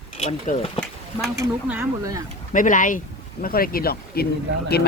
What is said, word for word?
วันเกิดบางสนุกน้ำหมดเลยอ่ะไม่เป็นไรไม่ค่อยได้กินหรอกกินกิน